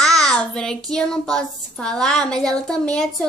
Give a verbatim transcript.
A Ávora, que eu não posso falar, mas ela também adicionou